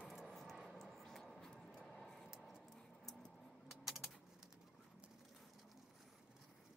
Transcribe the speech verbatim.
(no speech)